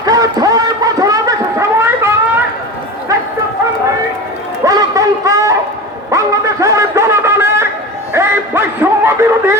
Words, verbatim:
ছয় বছরের বেশি সময় ধরে দেখতে পাননি গণতন্ত্র বাংলাদেশের জনগণের এই বৈষম্য বিরোধী